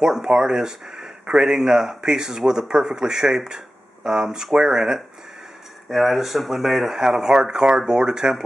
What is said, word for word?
important part is creating uh, pieces with a perfectly shaped um, square in it. And I just simply made out of hard cardboard a template